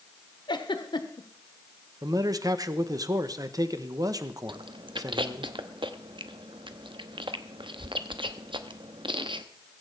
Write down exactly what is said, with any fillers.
"From letters captured with his horse, I take it he was from Cork," said Harry.